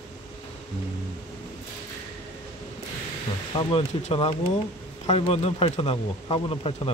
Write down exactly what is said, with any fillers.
음. 삼 번 칠천 하고 팔 번은 팔천 하고 사 번은 팔천 하고